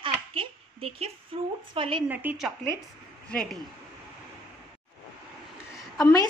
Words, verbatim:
आपके देखिए फ्रूट्स वाले नटी चॉकलेट्स रेडी। अब मैं